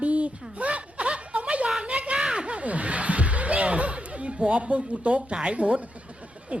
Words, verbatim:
ดีค่ะเอาไม่ยอมเนี่ยค่ะอีปอบมึงกูโต๊ะฉายหมด